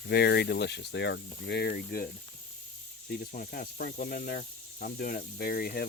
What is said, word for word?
very delicious. They are very good. So you just want to kind of sprinkle them in there. I'm doing it very heavy.